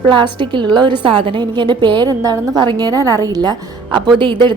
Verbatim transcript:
പ്ലാസ്റ്റിക്കിലുള്ള ഒരു സാധനം. എനിക്ക് എൻ്റെ പേരെന്താണെന്ന് പറഞ്ഞു തരാൻ അറിയില്ല. അപ്പോൾ ഇത് ഇതെടുത്ത്